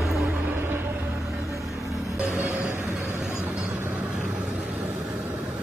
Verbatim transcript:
(no speech)